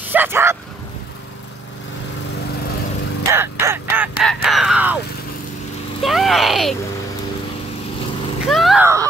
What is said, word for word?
Shut up! Uh, uh, uh, uh, ow! Dang! God!